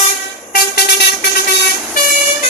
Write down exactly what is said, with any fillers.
(no speech)